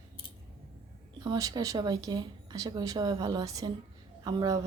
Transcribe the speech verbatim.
নমস্কার সবাইকে, আশা করি সবাই ভালো আছেন। আমরা